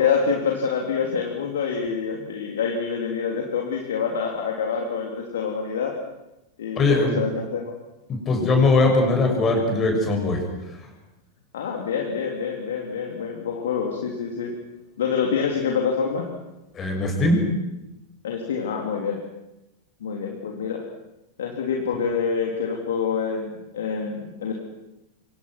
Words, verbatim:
Quedan cien personas vivas en el mundo y, y hay miles de millones de zombies que van a, a acabar con el resto de la humanidad. Y Oye, pues yo me voy a poner a jugar Project Zomboid. Ah, bien, bien, bien, bien, bien, muy buen juego, sí, sí, sí. ¿Dónde lo tienes y qué plataforma? En Steam. En Steam, ah, muy bien. Muy bien, pues mira, en este tiempo que, que lo juego en, en, en